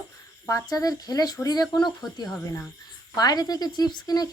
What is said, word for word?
বাচ্চাদের খেলে শরীরে কোনো ক্ষতি হবে না। বাইরে থেকে চিপস কিনে